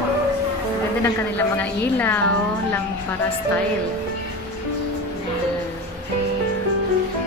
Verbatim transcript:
Ganda ng kanilang mga ilaw, lang para style.